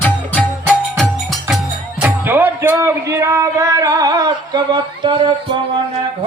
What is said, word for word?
तो जोग जिया बैराग कबूतर पवन